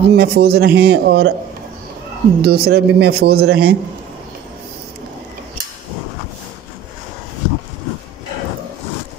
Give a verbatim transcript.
महफूज रहें और दूसरे भी महफूज रहें।